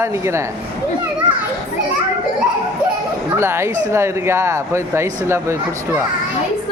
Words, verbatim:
நிற்கிறேன். இல்லை ஐஸ்லாம் இருக்கா? போய் ஐஸ்லாம் போய் பிடிச்சிட்டு வா.